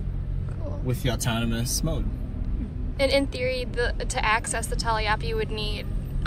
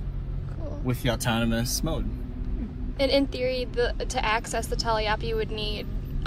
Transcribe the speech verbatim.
Cool. With the autonomous mode. And in theory, the, to access the Taliapi, you would need